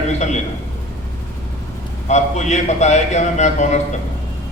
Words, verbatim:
admission लेना, आपको ये पता है कि हमें मैथ ऑनर्स करना,